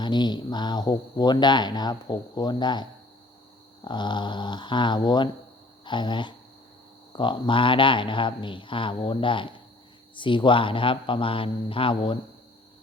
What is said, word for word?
นี่มาหกโวลต์ได้นะครับหกโวลต์ได้ห้าโวลต์ได้ไหมก็มาได้นะครับนี่ห้าโวลต์ได้สี่กว่านะครับประมาณห้าโวลต์